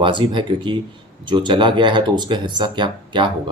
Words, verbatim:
वाजिब है, क्योंकि जो चला गया है तो उसका हिस्सा क्या क्या होगा।